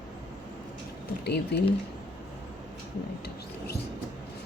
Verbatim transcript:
the table, light up source.